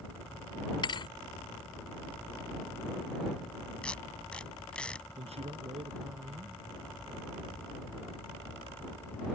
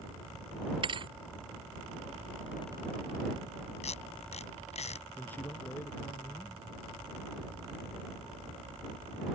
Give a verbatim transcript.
Since you don't wear the